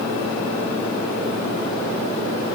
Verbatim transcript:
(no speech)